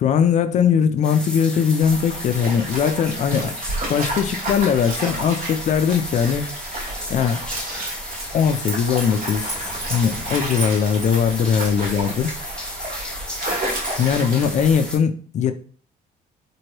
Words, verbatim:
Şu an zaten yürüt, mantık yürütebileceğim tek yer hani zaten hani başka şıklarla versen az çok derdim ki hani yani on sekiz on dokuz hani o civarlarda vardır herhalde derdim. Yani bunu en yakın